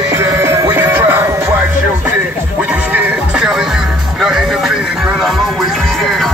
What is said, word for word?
When you cry, who wipes your dick? When you scared, telling you nothing to fear. Girl, I'll always be there.